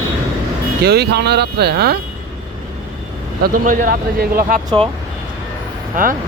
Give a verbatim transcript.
কেউই খাও না রাত্রে? হ্যাঁ, তা তোমরা যে রাত্রে যেগুলো খাচ্ছ, হ্যাঁ